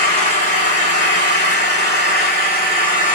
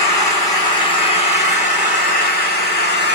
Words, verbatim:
(no speech)